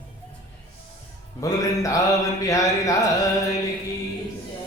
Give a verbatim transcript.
बोल वृंदावन बिहारी लाल की।